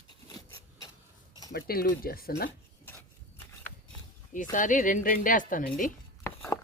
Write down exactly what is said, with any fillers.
బట్టి లూజ్ చేస్తున్నా. ఈసారి రెండు రెండే వేస్తానండి.